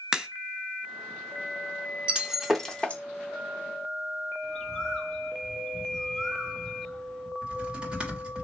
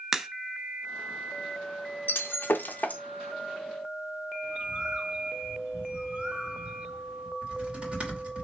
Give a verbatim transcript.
(no speech)